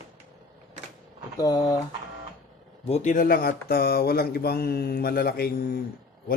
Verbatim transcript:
At uh, buti na lang at uh, walang ibang malalaking